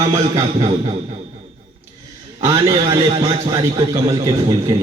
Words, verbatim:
कमल का फूल आने वाले पांच तारीख को कमल के फूल के